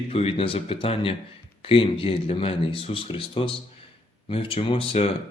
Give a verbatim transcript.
Відповідь на запитання, ким є для мене Ісус Христос, ми вчимося